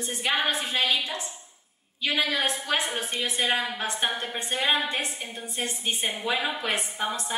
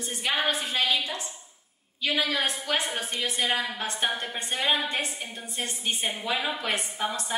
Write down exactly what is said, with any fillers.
Entonces ganan los israelitas y un año después los sirios eran bastante perseverantes, entonces dicen, bueno, pues vamos a